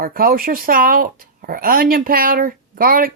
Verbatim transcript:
our kosher salt, our onion powder, garlic